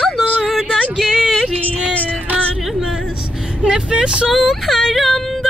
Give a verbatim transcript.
Alır da geriye vermez. Nefesim her anda